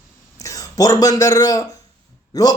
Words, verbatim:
Porbandar લોક